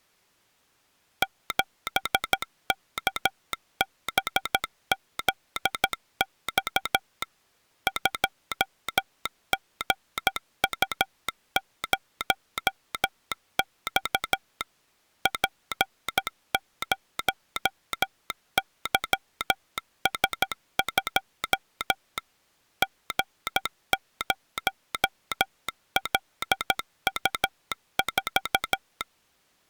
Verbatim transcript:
(no speech)